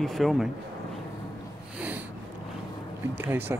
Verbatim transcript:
filming in case I